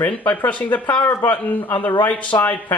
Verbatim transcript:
print by pressing the power button on the right side panel.